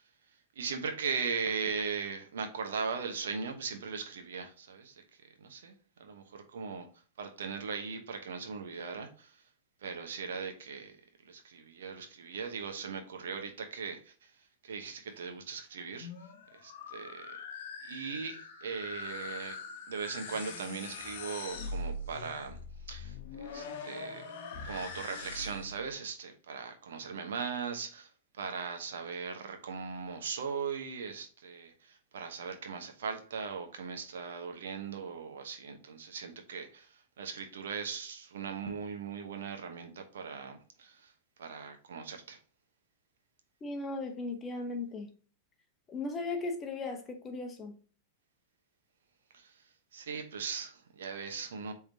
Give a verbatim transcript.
Y siempre que me acordaba del sueño, pues siempre lo escribía, ¿sabes? De que, no sé, a lo mejor como para tenerlo ahí, para que no se me olvidara, pero si era de que lo escribía, lo escribía. Digo, se me ocurrió ahorita que, que dijiste que te gusta escribir, este, y eh, de vez en cuando también escribo como para, este, como autorreflexión, ¿sabes? Este, para conocerme más, para saber cómo soy, este, para saber qué me hace falta o qué me está doliendo o así. Entonces siento que la escritura es una muy, muy buena herramienta para, para conocerte. Sí, no, definitivamente. No sabía que escribías, qué curioso. Sí, pues ya ves, uno